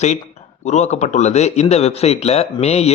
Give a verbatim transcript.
Website உருவாக்கப்பட்டுள்ளது. இந்த வெப்சைட்டில் மே